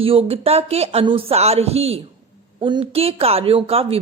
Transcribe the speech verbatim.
योग्यता के अनुसार ही उनके कार्यों का